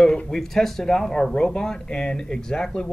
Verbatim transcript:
So we've tested out our robot and exactly what